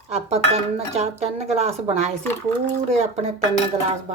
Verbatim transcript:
ਆਪਾਂ ਤਿੰਨ ਚਾਰ ਤਿੰਨ ਗਲਾਸ ਬਣਾਏ ਸੀ, ਪੂਰੇ ਆਪਣੇ ਤਿੰਨ ਗਲਾਸ